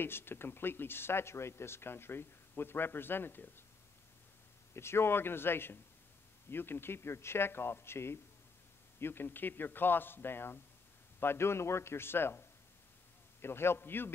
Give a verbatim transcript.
to completely saturate this country with representatives. It's your organization. You can keep your check off cheap. You can keep your costs down by doing the work yourself. It'll help you be